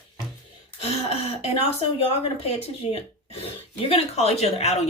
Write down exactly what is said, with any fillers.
And also, y'all are going to pay attention. You're going to call each other out on